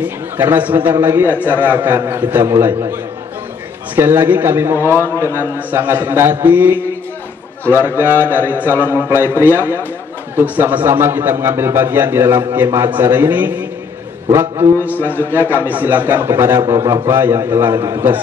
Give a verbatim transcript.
Karena sebentar lagi acara akan kita mulai. Sekali lagi kami mohon dengan sangat rendah hati keluarga dari calon mempelai pria untuk sama-sama kita mengambil bagian di dalam kemah acara ini. Waktu selanjutnya kami silakan kepada bapak-bapak yang telah ditugaskan.